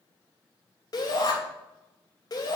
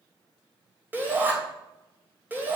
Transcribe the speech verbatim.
(no speech)